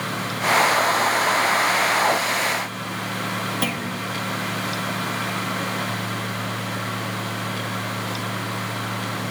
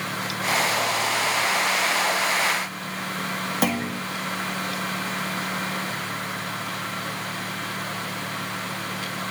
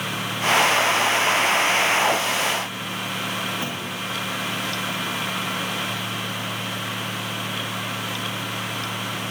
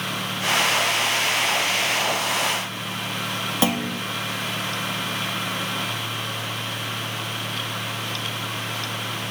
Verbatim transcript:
(no speech)